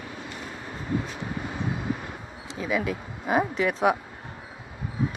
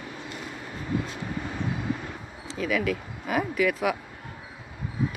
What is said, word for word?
ఇదండి ద్వైత్వ